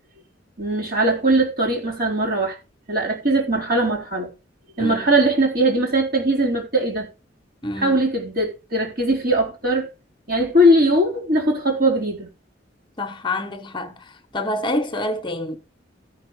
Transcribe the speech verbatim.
مش على كل الطريق مثلا مرة واحدة، لا ركزي في مرحلة مرحلة. مم. المرحلة اللي احنا فيها دي مثلا التجهيز المبدئي ده، مم. حاولي تبدأ تركزي فيه اكتر، يعني كل يوم ناخد خطوة جديدة. صح، عندك حق. طب هسألك سؤال تاني.